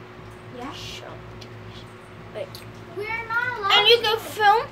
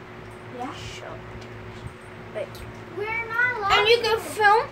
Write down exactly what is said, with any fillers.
Yeah. Shut. Wait. Where am I allowed? And you can film